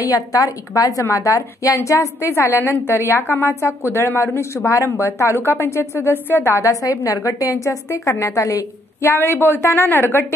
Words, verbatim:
अत्तार इक्बाल जमादार यांच्या हस्ते झाल्यानंतर या कामाचा कुदळ मारून शुभारंभ तालुका पंचायत सदस्य दादासाहेब नरगट्टे यांच्या हस्ते करण्यात आले। यावेळी बोलताना नरगट्टे